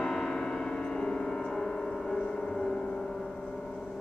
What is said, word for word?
(no speech)